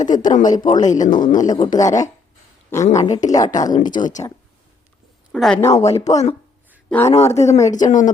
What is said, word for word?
അത് ഇത്രയും വലിപ്പമുള്ള ഇല്ലെന്ന് തോന്നുന്നല്ലേ കൂട്ടുകാരെ? ഞാൻ കണ്ടിട്ടില്ല കേട്ടോ, അതുകൊണ്ട് ചോദിച്ചാണ്. ഇവിടെ എന്നാ വലിപ്പമാണോ? ഞാനോർത്ത് ഇത് മേടിച്ചോണ്ട് വന്ന്